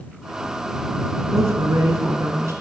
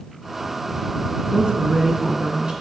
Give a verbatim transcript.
Both were really popular.